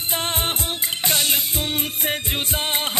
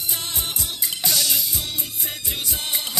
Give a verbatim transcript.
हूँ कल तुमसे जुदा